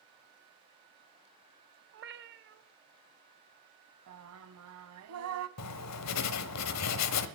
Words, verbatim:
(no speech)